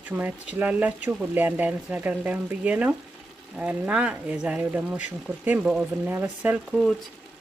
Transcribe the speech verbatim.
ማየት ትችላላችሁ ሁሌ አንድ አይነት ነገር እንዳይሆን ብዬ ነው እና የዛሬው ደግሞ ሽንኩርቴን በኦቭን ያበሰልኩት